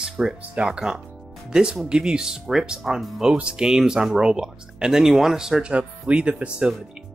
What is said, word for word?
scripts dot com. This will give you scripts on most games on Roblox. And then you want to search up Flee the Facility.